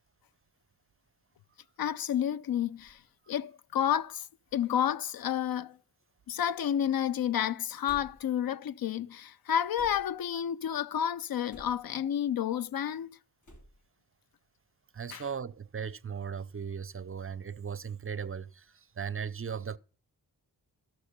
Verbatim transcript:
Absolutely. It got it got a certain energy that's hard to replicate. Have you ever been to a concert of any those band? I saw the patch mode a few years ago and it was incredible. The energy of the